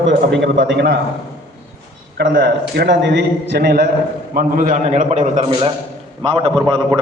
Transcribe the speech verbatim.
அப்படிங்கிறது பார்த்தீங்கன்னா கடந்த இரண்டாம் தேதி சென்னையில் மாண்புமிகு அண்ணன் எடப்பாடி அவர்கள் தலைமையில் மாவட்ட பொறுப்பாளர்கள் கூட